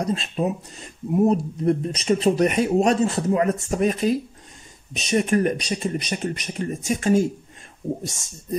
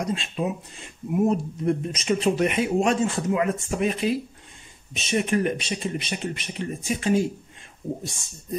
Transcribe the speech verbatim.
غادي نحطهم مود بشكل توضيحي، وغادي نخدموا على التطبيقي بشكل بشكل بشكل بشكل تقني